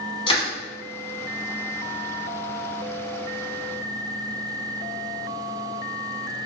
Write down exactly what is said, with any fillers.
(no speech)